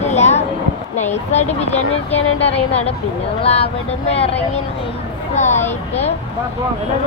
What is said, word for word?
ഇല്ല, നൈസായിട്ട് ബിരിയാണി കഴിക്കാനായിട്ട് ഇറങ്ങുന്നതാണ്. പിന്നെ നമ്മൾ അവിടെ നിന്ന് ഇറങ്ങി നൈസായിട്ട്